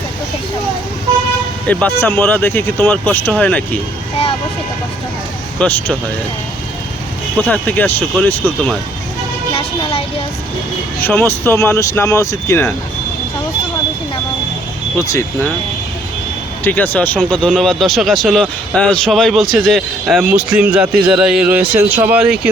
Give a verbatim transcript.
এই বাচ্চা মরা দেখে কি তোমার কষ্ট হয় নাকি? হ্যাঁ অবশ্যই তো কষ্ট হয়। কষ্ট হয়। কোথা থেকে আসছো? কোন স্কুল তোমার? National idea school. সমস্ত মানুষ নামা উচিত কিনা? সমস্ত মানুষই নামা উচিত না? ঠিক আছে, অসংখ্য ধন্যবাদ। দর্শক আসলে সবাই বলছে যে মুসলিম জাতি যারা রয়েছেন সবারই